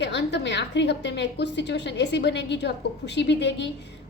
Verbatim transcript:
अंत में आखिरी हफ्ते में कुछ सिचुएशन ऐसी बनेगी जो आपको खुशी भी देगी